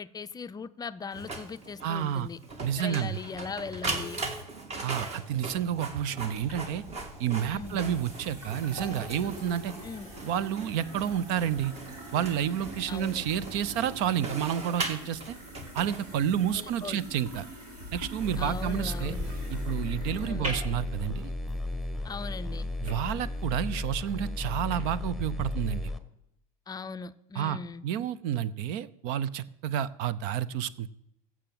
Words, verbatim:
పెట్టేసి route map దానిలో ఆ! చూపిచ్చేస్తూ ఉంటుంది. నిజంగానే. వెళ్ళాలి, ఎలా వెళ్ళాలి? ఆ! అది నిజంగా గొప్ప విషయం అండి. ఏంటంటే, ఈ హ్మ్. మ్యాప్‌లవి వచ్చాక నిజంగా ఏమవుతుందంటే, హ్మ్. వాళ్ళు ఎక్కడో ఉంటారండి. వాళ్ళు లైవ్ లొకేషన్ గాని అవును. షేర్ చేసారా చాలింక. మనం కూడా షేర్ చేస్తే, ఆళ్ళింక కళ్ళు మూసుకొని వెళ్ళిపోవచ్చు. వచ్చేయొచ్చింక. నెక్స్టు మీరు బాగా అవును. గమనిస్తే, అవును. ఇప్పుడు ఈ డెలివరీ బాయ్స్ ఉన్నారు కదండీ! అవునండి. వాళ్ళకి కూడా ఈ సోషల్ మీడియా చాలా బాగా ఉపయోగపడుతుందండి. అవును. ఆ! హ్మ్. ఏమవుతుందంటే, వాళ్ళు చక్కగా ఆ దారి చూసుకుంటూ